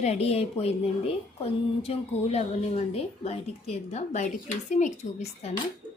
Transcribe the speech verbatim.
Ready అయిపోయిందండి. కొంచెం cool అవ్వనివ్వండి, బయటికి తీద్దాం. బయటికి తీసి మీకు చూపిస్తాను.